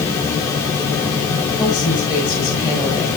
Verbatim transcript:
License base was chaotic.